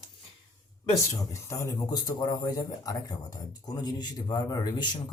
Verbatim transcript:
Best হবে, তাহলে মুখস্থ করা হয়ে যাবে। আর একটা কথা, কোনো জিনিস যদি বারবার রিভিশন